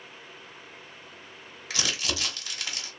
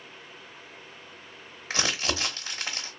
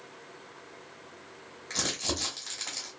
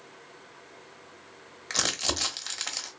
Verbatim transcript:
(no speech)